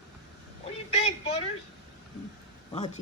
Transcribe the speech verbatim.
What do you think, Butters? Watch